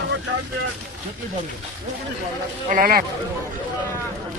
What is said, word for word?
કેટલી ભાવ?